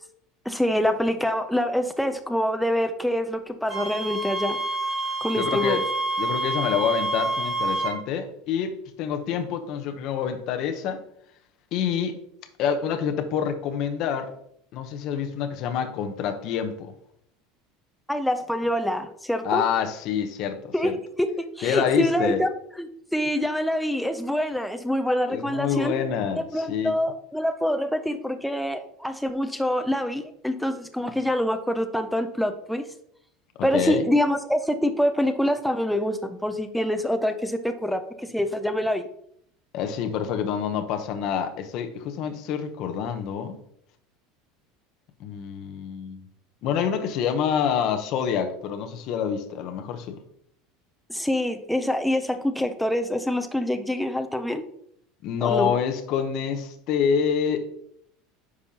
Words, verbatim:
Sí, la película, la, este es como de ver qué es lo que pasa realmente allá con Yo este creo que, golf. yo creo que esa me la voy a aventar, suena interesante. Y pues tengo tiempo, entonces yo creo que me voy a aventar esa. Y eh, una que yo te puedo recomendar, no sé si has visto una que se llama Contratiempo. Ay, la española, ¿cierto? Ah, sí, cierto, cierto. Sí, la Sí, la vi. viste. Sí, ya me la vi. Es buena, es muy buena Es muy recomendación. De buena, sí. pronto no la puedo repetir porque hace mucho la vi, entonces como que ya no me acuerdo tanto del plot twist. Ok. Pero sí, digamos, ese tipo de películas también me gustan, por si tienes otra que se te ocurra, porque sí, esa ya me la vi. Eh, sí, perfecto, no, no pasa nada. Estoy, justamente estoy recordando. mm, Bueno, hay una que se llama Zodiac, pero no sé si ya la viste, a lo mejor sí. Sí, esa, y esa con qué actores, ¿es en los con Jake Gyllenhaal también? ¿O No, no? es con este.